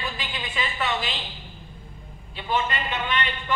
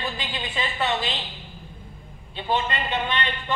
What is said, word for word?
बुद्धि की विशेषता हो गई, इंपॉर्टेंट करना है इसको।